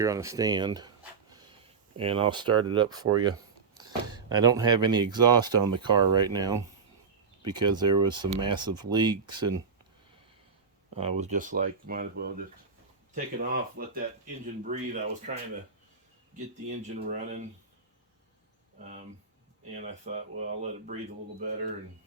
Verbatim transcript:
here on a stand, and I'll start it up for you. I don't have any exhaust on the car right now because there was some massive leaks, and I was just like, might as well just take it off, let that engine breathe. I was trying to get the engine running, um, and I thought, well, I'll let it breathe a little better, and